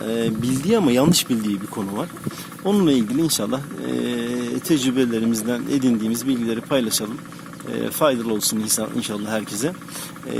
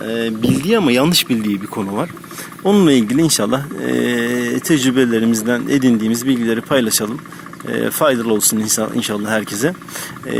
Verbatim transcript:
e, bildiği ama yanlış bildiği bir konu var. Onunla ilgili inşallah e, tecrübelerimizden edindiğimiz bilgileri paylaşalım. E, faydalı olsun inşallah herkese. E,